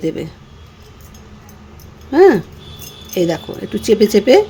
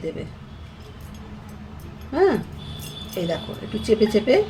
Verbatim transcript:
দেবে। হ্যাঁ, এই দেখো একটু চেপে চেপে